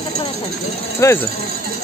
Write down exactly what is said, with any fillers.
treize. treize